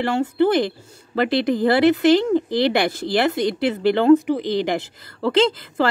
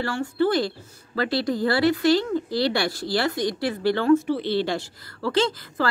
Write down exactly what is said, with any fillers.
belongs to A, but it here is saying A dash. Yes, it is belongs to A dash. Okay, so